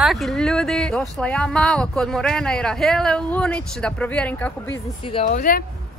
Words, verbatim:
Dragi ljudi, došla ja malo kod Morena i Rahele u Lunić da provjerim kako biznis ide ovdje.